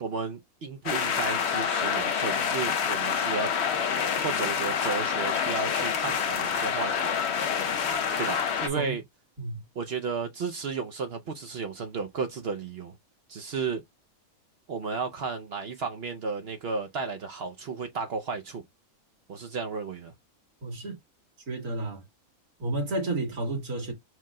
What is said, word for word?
我们应不应该支持整个我们需要或者我的哲学需要去探讨的话题，对吧？因为我觉得支持永生和不支持永生都有各自的理由，只是我们要看哪一方面的那个带来的好处会大过坏处，我是这样认为的。我是觉得啦，我们在这里讨论哲学